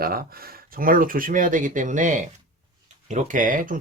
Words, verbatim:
정말로 조심해야 되기 때문에 이렇게 좀